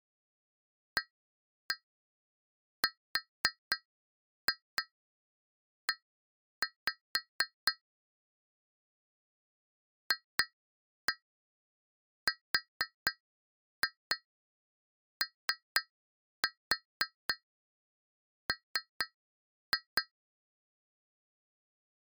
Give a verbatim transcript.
(no speech)